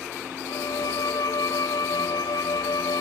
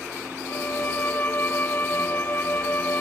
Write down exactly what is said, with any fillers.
(no speech)